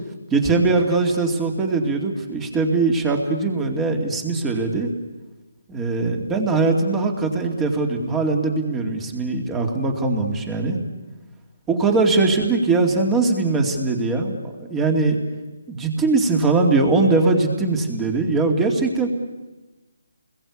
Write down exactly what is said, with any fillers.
Geçen bir arkadaşla sohbet ediyorduk. İşte bir şarkıcı mı ne ismi söyledi. Ee, ben de hayatımda hakikaten ilk defa duydum. Halen de bilmiyorum, ismini hiç aklıma kalmamış yani. O kadar şaşırdı ki, ya sen nasıl bilmezsin dedi ya. Yani ciddi misin falan diyor. On defa ciddi misin dedi. Ya gerçekten